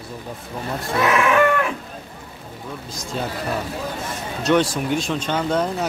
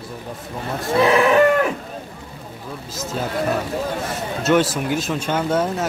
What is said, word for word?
Ҷойи сумгиришон чанд ай?